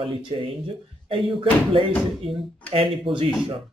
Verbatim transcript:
change, and you can place it in any position.